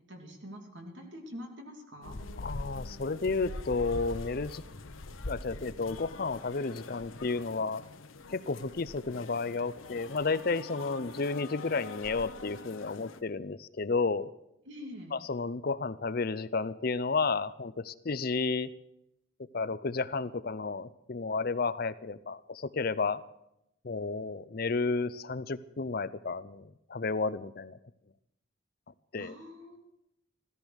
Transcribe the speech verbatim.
たりしてますかね？大体決まってますか？ああ、それで言うと、寝るじあ、違う、えっと、ご飯を食べる時間っていうのは、結構不規則な場合が多くて、ま、大体そのじゅうにじぐらいに寝ようっていう風には思ってるんですけど、えま、え。そのご飯食べる時間っていうのは、ほんとしちじとかろくじはんとかの日もあれば、早ければ、遅ければ、もう寝るさんじゅっぷんまえとかに食べ終わるみたいな時もあっあて。あ。